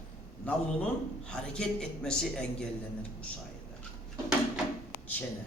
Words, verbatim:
Namlunun hareket etmesi engellenir bu sayede. Çene.